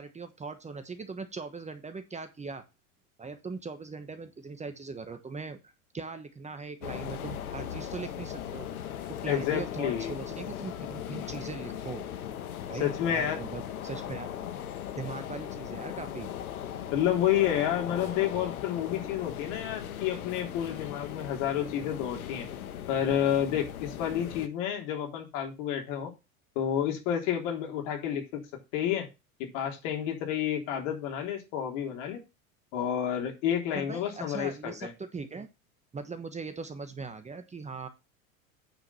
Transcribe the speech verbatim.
Clarity of thoughts होना चाहिए कि तुमने चौबीस घंटे में क्या किया। भाई अब तुम चौबीस घंटे में इतनी सारी चीजें कर रहे हो, तुम्हें क्या लिखना है एक लाइन में, तुम हर चीज तो लिख नहीं सकते हो। तो क्लैरिटी ऑफ थॉट्स होना चाहिए कि तुम इन चीजें लिखो। सच में यार, सच में यार दिमाग वाली चीज है यार काफी। मतलब वही है यार, मतलब देख और फिर वो भी चीज होती है ना यार कि अपने पूरे दिमाग में हजारों चीजें दौड़ती हैं, पर देख इस वाली चीज में जब अपन फालतू बैठे हो तो इसको ऐसे अपन उठा के लिख सकते ही है कि पास्ट टाइम की तरह ये एक आदत बना ले, इसको हॉबी बना ले और एक लाइन में बस समराइज कर दे। सब तो ठीक है, मतलब मुझे ये तो समझ में आ गया कि हाँ